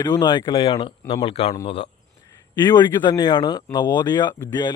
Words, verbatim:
തെരുവുനായ്ക്കളെയാണ് നമ്മൾ കാണുന്നത്. ഈ വഴിക്ക് തന്നെയാണ് നവോദയ വിദ്യാലയം